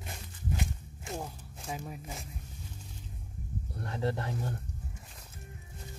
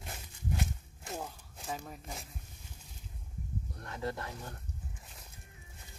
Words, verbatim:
Wow, diamond, diamond. Another diamond.